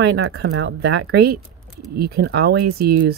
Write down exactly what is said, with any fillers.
might not come out that great. You can always use